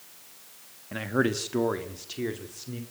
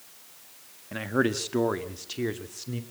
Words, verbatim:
And I heard his story and his tears with